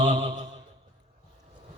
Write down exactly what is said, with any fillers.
(no speech)